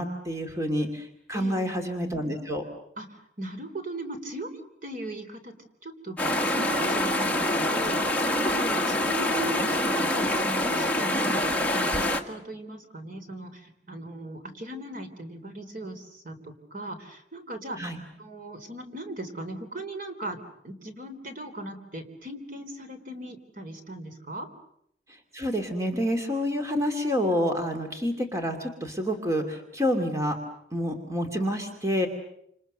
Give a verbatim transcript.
なっていう風に考え始めたんですよ。あ、なるほどね。ま、強みっていう言い方ってちょっと強いかもしれませんけれど、やはりこう強みを持つっていうその意識の持ち方と言いますかね、その、あの、諦めないっていう粘り強さとか、なんかじゃあ、はい。あの、そのなんですかね、他になんか、自分ってどうかなって点検されてみたりしたんですか？そうですね。で、そういう話をあの聞いてからちょっとすごく興味がも持ちまして、